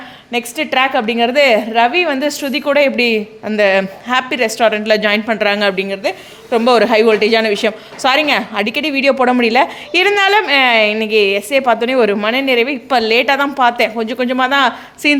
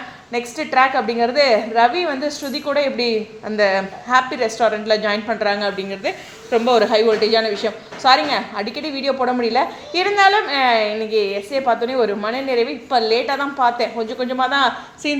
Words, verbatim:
Next track அப்படிங்கிறது ரவி வந்து ஸ்ருதி கூட எப்படி அந்த ஹாப்பி ரெஸ்டாரண்ட்டில் ஜாயின் பண்ணுறாங்க அப்படிங்கிறது ரொம்ப ஒரு ஹை வோல்டேஜான விஷயம். சாரிங்க அடிக்கடி வீடியோ போட முடியல, இருந்தாலும் இன்றைக்கி எஸ்ஏ பார்த்தோன்னே ஒரு மன நிறைவு. இப்போ லேட்டாக தான் பார்த்தேன், கொஞ்சம் கொஞ்சமாக தான் சீன்